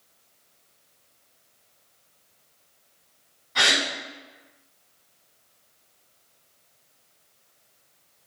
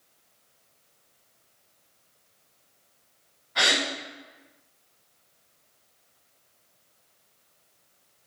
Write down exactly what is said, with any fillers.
(no speech)